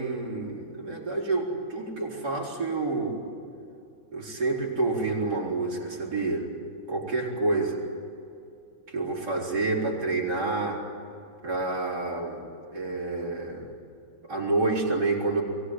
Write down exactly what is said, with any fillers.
Na verdade, eu, tudo que eu faço, eu, eu sempre estou ouvindo uma música, sabia? Qualquer coisa que eu vou fazer para treinar, para é, à noite também, quando eu